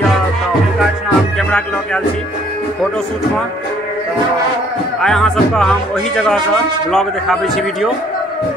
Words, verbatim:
Camera के लऽ oil छी फोटो शूट में। तो आइ अहाँ सबके हम वही जगह से ब्लॉग देखाबै छी वीडियो।